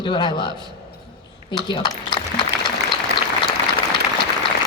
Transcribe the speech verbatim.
do what I love. Thank you.